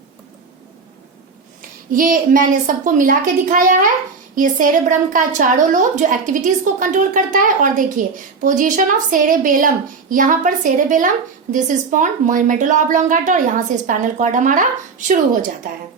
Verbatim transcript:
ये मैंने सबको मिला के दिखाया है। ये सेरेब्रम का चारों लोब जो एक्टिविटीज को कंट्रोल करता है। और देखिए पोजीशन ऑफ सेरेबेलम, यहाँ पर cerebellum, this is pond, medulla oblongata, और यहाँ से स्पाइनल कॉर्ड हमारा शुरू हो जाता है।